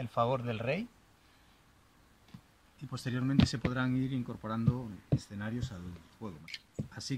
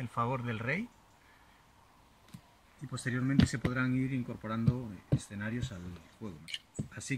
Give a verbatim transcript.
el favor del rey, y posteriormente se podrán ir incorporando escenarios al juego. Así